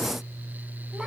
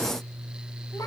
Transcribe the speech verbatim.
(no speech)